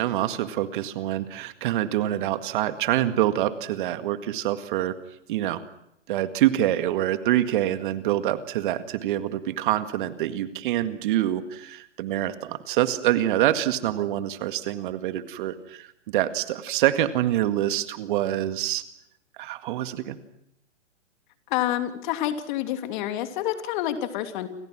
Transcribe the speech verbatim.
gym, also focus on kind of doing it outside. Try and build up to that. Work yourself for, you know, uh, two K or three K, and then build up to that to be able to be confident that you can do the marathon. So that's, uh, you know, that's just number one as far as staying motivated for that stuff. Second on your list was, uh, what was it again? Um, to hike through different areas. So that's kind of like the first one.